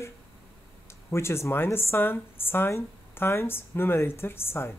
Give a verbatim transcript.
which is minus sign, sign times numerator sign.